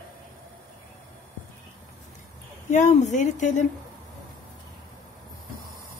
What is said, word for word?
Yağımızı eritelim.